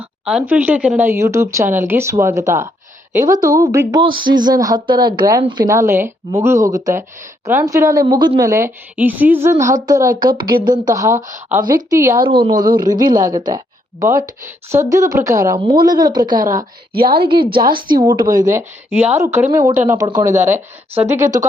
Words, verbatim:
ಅನ್ಫಿಲ್ಟರ್ Kannada YouTube ಚಾನಲ್ಗೆ ಸ್ವಾಗತ. ಇವತ್ತು ಬಿಗ್ ಬಾಸ್ ಸೀಸನ್ ಹತ್ತರ ಗ್ರ್ಯಾಂಡ್ ಫಿನಾಲೆ ಮುಗಿದು ಹೋಗುತ್ತೆ. ಗ್ರ್ಯಾಂಡ್ ಫಿನಾಲೆ ಮುಗಿದ ಮೇಲೆ ಈ ಸೀಸನ್ ಹತ್ತರ ಕಪ್ ಗೆದ್ದಂತಹ ಆ ವ್ಯಕ್ತಿ ಯಾರು ಅನ್ನೋದು ರಿವೀಲ್ ಆಗುತ್ತೆ. ಬಟ್ ಸದ್ಯದ ಪ್ರಕಾರ, ಮೂಲಗಳ ಪ್ರಕಾರ ಯಾರಿಗೆ ಜಾಸ್ತಿ ಓಟ್ ಬಂದಿದೆ, ಯಾರು ಕಡಿಮೆ ಓಟನ್ನು ಪಡ್ಕೊಂಡಿದ್ದಾರೆ, ಸದ್ಯಕ್ಕೆ ತುಕ